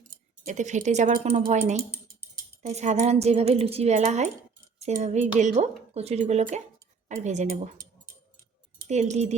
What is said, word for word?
এতে ফেটে যাবার কোনো ভয় নেই। তাই সাধারণ যেভাবে লুচি বেলা হয় সেভাবেই বেলবো কচুরিগুলোকে আর ভেজে নেব। তেল দিয়ে